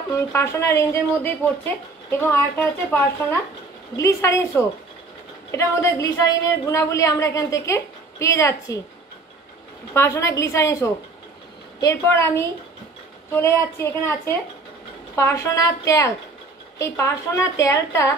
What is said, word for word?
Persona রেঞ্জের মধ্যেই পড়ছে। এবং আরেকটা হচ্ছে পার্সোনা গ্লিসারিন সোপ, এটার মধ্যে গ্লিসারিনের গুণাবলী আমরা এখান থেকে পেয়ে যাচ্ছি, পার্সোনা গ্লিসারিন সোপ। এরপর আমি চলে যাচ্ছি, এখানে আছে পার্সোনা তেল। এই পার্সোনা তেলটা